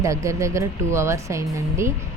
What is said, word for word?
దగ్గర దగ్గర two hours అయిందండి.